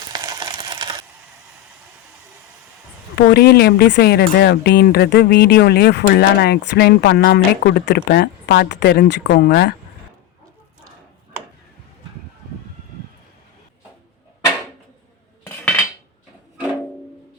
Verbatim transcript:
பொரியல் எப்படி செய்கிறது அப்படின்றது வீடியோலேயே ஃபுல்லாக நான் எக்ஸ்பிளைன் பண்ணாமலே கொடுத்துருப்பேன், பார்த்து தெரிஞ்சுக்கோங்க.